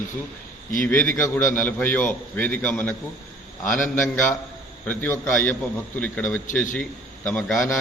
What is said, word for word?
ఈ వేదిక కూడా నలభయో వేదిక మనకు ఆనందంగా ప్రతి ఒక్క అయ్యప్ప భక్తులు ఇక్కడ వచ్చేసి తమ గానా